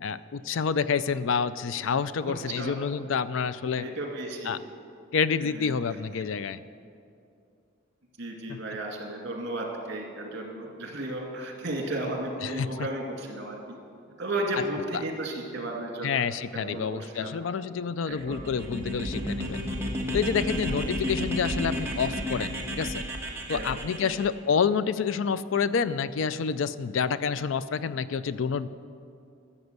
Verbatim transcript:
আ উৎসাহ দেখাইছেন বা হচ্ছে সাহসটা করছেন উৎসাহ। এজন্য কিন্তু আপনার আসলে এটা বেশি। আ ক্রেডিট দিতেই হবে আপনাকে এই জায়গায়। জি, জি ভাই আসলে ধন্যবাদ এইটার জন্য। যদিও এটা মানে খুবই বোকামি করছিলাম আরকি। তবে ওই যে আচ্ছা ভুল বা থেকেই তো শিখতে মানুষ যখন হ্যাঁ, একটা শিক্ষা ভুল নিবে অবশ্যই। করছিলাম। আসলে মানুষের জীবনে তো হয়তো ভুল এখন করে, ভুল থেকে হয়তো শিক্ষা নিবে। তো এই যে দেখেন যে নোটিফিকেশন যে আসলে আপনি অফ করেন, ঠিক আছে? তো হ্যাঁ, আপনি কি আসলে অল নোটিফিকেশন অফ করে দেন? নাকি আসলে জাস্ট ডাটা কানেকশন অফ রাখেন? নাকি হচ্ছে ডো নট